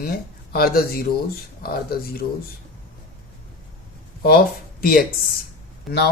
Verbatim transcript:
है, are the zeros are the zeros of P X. Now